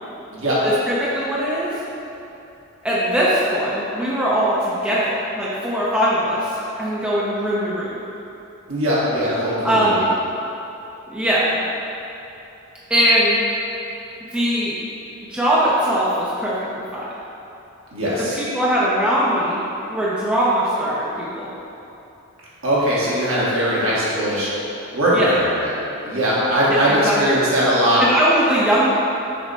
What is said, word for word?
Yep. is typically what it is. At this one, we were all together, like four or five of us, and going room to room. Yeah, yeah. Um, yeah. And the job itself was perfectly fine. Yes. The people I had around me were drama-starved people. Okay, so you had a very high schoolish work environment. Yeah, I've, yeah, I've experienced that a lot. And I was the young